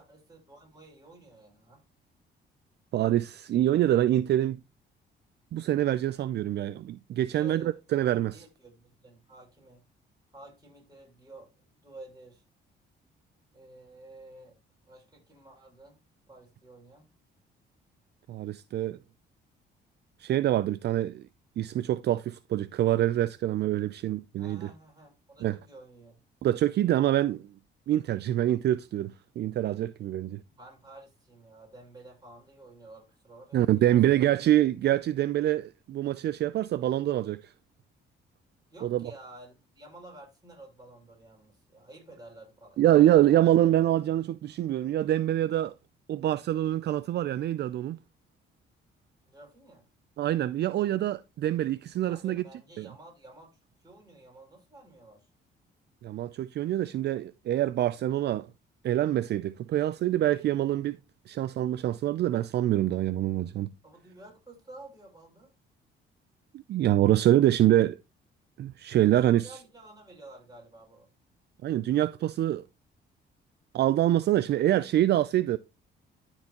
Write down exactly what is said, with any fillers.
Paris de Boy iyi oynuyor ya. Paris iyi oynadı da ben Inter'in bu sene vereceğini sanmıyorum ya. Geçen verdi, Evet. bu sene vermez. Şey diyorum işte Hakimi. Hakimidir, Dio, Doue'dir. Ee, başka kim vardı? Paris'te oynayan. Paris'te şey de vardı bir tane, ismi çok tuhaf bir futbolcu. Kvaratskhelia mı öyle bir şey mi Ha ha neydi? ha ha. O da Heh. çok iyi oynuyor. O da çok iyiydi ama ben Inter'ciyim. Ben Inter'i tutuyorum. Inter alacak gibi bence. Ben Paris'ciyim ya. Dembele falan da iyi oynuyorlar. Kusura bakma Ha, kimse Dembele kusura bakma. gerçi gerçi Dembele bu maçı şey yaparsa Ballon d'Or alacak. O da Yok bak. ya. Yamal'a versinler o Ballon d'Or yalnız. Ya, ayıp ederler falan. Ya ya Yamal da Yamal'ın ben alacağını çok düşünmüyorum. Ya Dembele ya da o Barcelona'nın kanatı var ya, neydi adı onun? Rafinha. Aynen. Ya o ya da Dembele, ikisinin arasında Abi bence geçecek de. Yamal Yamal çok iyi oynuyor. Yamal nasıl vermiyorlar? Yamal çok iyi oynuyor da şimdi eğer Barcelona elenmeseydi, kupayı alsaydı belki Yamal'ın bir şans alma şansı vardı da ben sanmıyorum daha Yamal'ın alacağını. Ama Dünya Kupası aldı Yamal'da. Yani orası öyle de şimdi şeyler hani Dünya gücünü alana veriyorlar galiba bu. aynı Dünya Kupası aldı almasa da şimdi eğer şeyi de alsaydı,